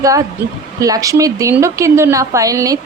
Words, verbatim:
లక్ష్మి దిండు కిందున్న ఫైల్ని